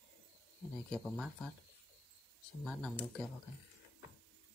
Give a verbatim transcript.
Cái này kẹp vào mát phát, xem mát nằm đâu kẹp vào cái.